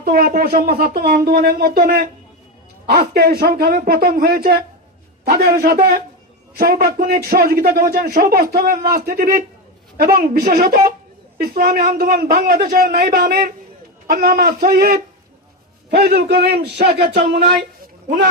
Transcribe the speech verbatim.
বৈষম্য ছাত্র আন্দোলনের মাধ্যমে আজকে এই সরকারের পতন হয়েছে। তাদের সাথে সর্বাত্মক সহযোগিতা করেছেন সর্বস্তরের রাজনীতিবিদ এবং বিশেষত ইসলামী আন্দোলন বাংলাদেশের নায়েবে আমির আল্লামা সৈয়দ ফয়জুল করিম শেখ চরমোনাই।